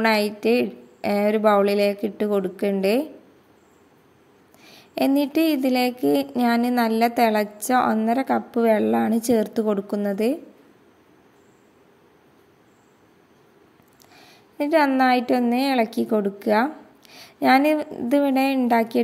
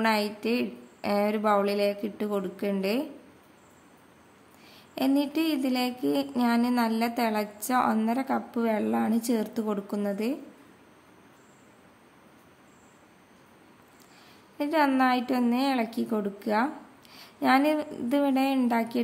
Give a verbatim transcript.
ആയിട്ട് ഒരു ബൗളിലേക്ക് ഇട്ട് കൊടുക്കുന്നുണ്ട്. എന്നിട്ട് ഇതിലേക്ക് ഞാൻ നല്ല തിളച്ച ഒന്നര കപ്പ് വെള്ളമാണ് ചേർത്ത് കൊടുക്കുന്നത്. എന്നിട്ട് നന്നായിട്ടൊന്ന് ഇളക്കി കൊടുക്കുക. ഞാൻ ഇതിവിടെ ഉണ്ടാക്കിയ